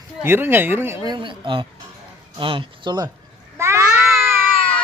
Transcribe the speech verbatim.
இருங்க இருங்க ஆ ஆ சொல்ல